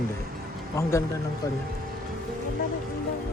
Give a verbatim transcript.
Hindi. Ang ganda ng kanya.